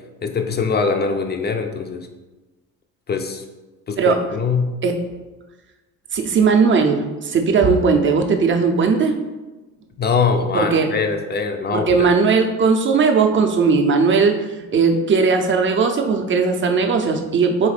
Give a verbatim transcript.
está empezando a ganar buen dinero, entonces, pues, pues, Pero ¿por qué no? eh, si, si Manuel se tira de un puente, ¿vos te tirás de un puente? No, man, espera, Porque, espera, no, porque pues, Manuel consume, vos consumís. Manuel eh, quiere hacer negocios, vos querés hacer negocios. Y vos